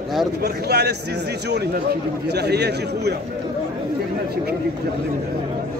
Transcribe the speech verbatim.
تبارك الله على السي الزيتوني، تحياتي خويا.